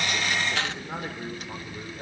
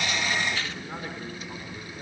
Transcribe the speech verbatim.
If we did not agree on the route